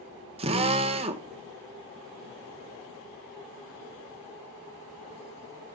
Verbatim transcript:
(no speech)